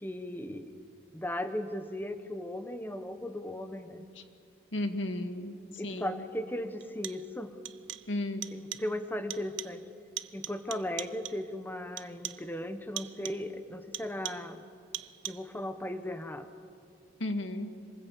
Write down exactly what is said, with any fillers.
Que Darwin dizia que o homem é o lobo do homem, né? Uhum, sim. E sabe por que, que ele disse isso? Hum. Tem, tem uma história interessante. Em Porto Alegre teve uma imigrante, eu não sei, não sei se era, eu vou falar o país errado. Uhum.